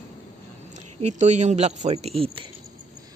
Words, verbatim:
Ito yung Block forty-eight.